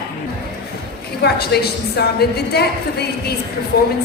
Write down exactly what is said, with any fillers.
Congratulations, Sam. The depth of the, these performances